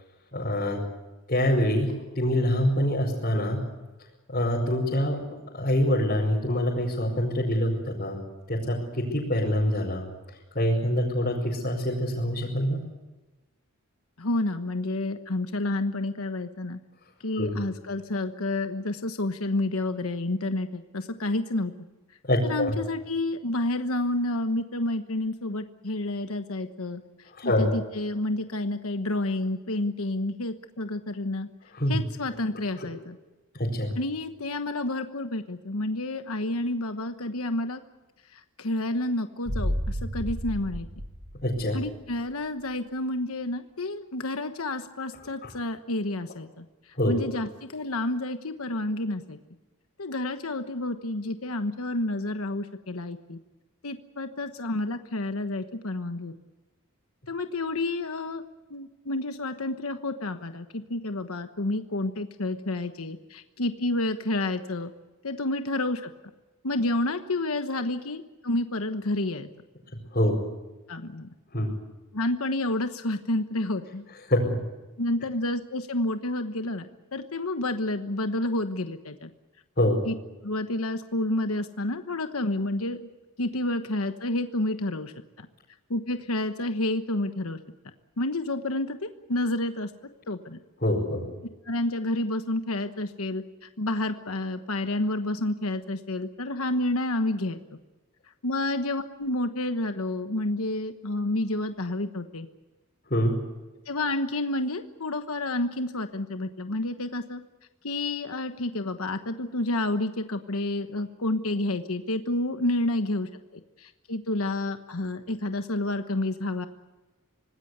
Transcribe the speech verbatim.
अ, त्यावेळी तुम्ही लहानपणी असताना अ, तुमच्या आई-वडिलांनी तुम्हाला काही स्वातंत्र्य दिलं होतं का? त्याचा किती परिणाम झाला? काही एखादा थोडा किस्सा असेल तर सांगू शकाल का? हो ना, म्हणजे आमच्या लहानपणी काय व्हायचं ना, की हं. आजकाल सगळं जसं सोशल मीडिया वगैरे आहे, इंटरनेट आहे, तसं काहीच नव्हतं. तर अच्छा. आमच्यासाठी बाहेर जाऊन अ, मित्र-मैत्रिणींसोबत खेळायला जायचं. हां. इथे-तिथे म्हणजे काही ना काही ड्रॉइंग, पेंटिंग हे सगळं करणं, हं. हेच स्वातंत्र्य असायचं. अच्छा. आणि ते आम्हाला भरपूर भेटायचं. म्हणजे आई आणि बाबा कधी आम्हाला खेळायला नको जाऊ, असं कधीच नाही म्हणायचे. अच्छा. आणि खेळायला जायचं म्हणजे ना, ते घराच्या आसपासचाच अ, एरिया असायचा. हो. म्हणजे जास्ती काही लांब जायची परवानगी नसायची. तर घराच्या अवती-भोवती जिथे आमच्यावर नजर राहू शकेल आईची, तितपतच आम्हाला खेळायला जायची परवानगी होती. तर मग तेवढी अ, म म्हणजे स्वातंत्र्य होतं आम्हाला, की ठीक आहे बाबा, तुम्ही कोणते खेळ खेळायचे, किती वेळ खेळायचं, ते तुम्ही ठरवू शकता. मग जेवणाची वेळ झाली, की तुम्ही परत घरी यायचं. हो. इतकं काम झालं. हं. लहानपणी एवढंच स्वातंत्र्य होतं. नंतर जसजसे मोठे होत गेलो ना, तर ते मग बदलत बदल होत गेले त्याच्यात, हो. की सुरुवातीला स्कूलमध्ये असताना थोडं कमी म्हणजे किती वेळ खेळायचं हे तुम्ही ठरवू शकता. कुठे खेळायचं हेही तुम्ही ठरवू शकता. म्हणजे जोपर्यंत ते नजरेत असतात तोपर्यंत. हो, हो. मित्रांच्या घरी बसून खेळायचं असेल, बाहेर पा पायऱ्यांवर बसून खेळायचं असेल, तर हा निर्णय आम्ही घ्यायचो. मग जेव्हा आम्ही मोठे झालो म्हणजे अ, मी जेव्हा दहावीत होते, हं. तेव्हा आणखीन म्हणजे थोडंफार आणखीन स्वातंत्र्य भेटलं. म्हणजे ते कसं, की अ, ठीक आहे बाबा आता तू तुझ्या आवडीचे कपडे अ, कोणते घ्यायचे ते तू निर्णय घेऊ शकते, की तुला अ, एखादा सलवार कमीज हवा